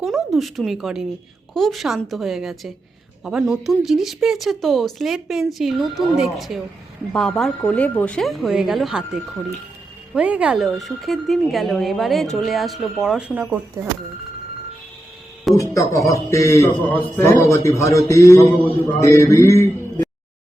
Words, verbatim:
কোনো দুষ্টুমি করেনি, খুব শান্ত হয়ে গেছে। বাবা নতুন জিনিস পেয়েছে তো, স্লেট পেন্সিল নতুন দেখছেও। বাবার কোলে বসে হয়ে গেল হাতে খড়ি, হয়ে গেল সুখের দিন গেল। এবারে চলে আসলো পড়াশোনা করতে হবে। পুস্তক হস্তে ভগবতী ভারতী দেবী।